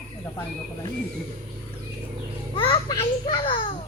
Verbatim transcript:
পানি বোতল আনি। ও পানি খাবো।